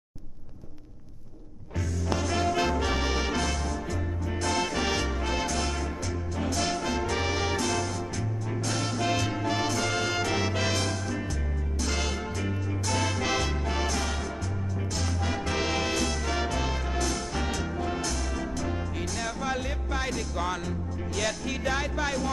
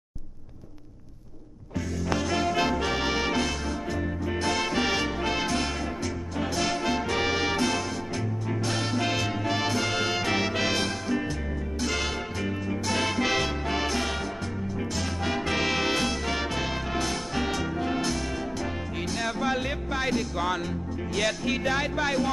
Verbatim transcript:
He never lived by the gun, yet he died by one.